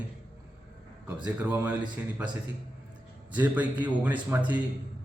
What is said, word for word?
કબજે કરવામાં આવેલી છે એની પાસેથી, જે પૈકી ઓગણીસમાંથી